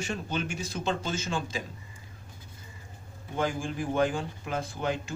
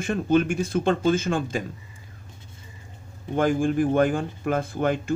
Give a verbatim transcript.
will be the superposition of them. Y will be y one plus y two